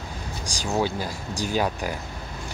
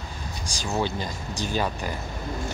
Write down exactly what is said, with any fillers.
Сегодня девятое